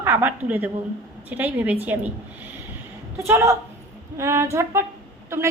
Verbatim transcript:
আবার তুলে দেবো, সেটাই ভেবেছি আমি। তো চলো ঝটপট